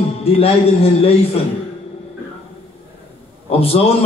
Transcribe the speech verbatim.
die leiden hun leven op zo'n